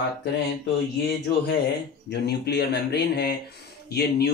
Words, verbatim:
बात करें तो ये जो है जो न्यूक्लियर मेम्ब्रेन है ये न्यू